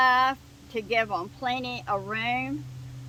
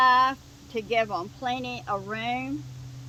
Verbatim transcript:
to give them plenty of room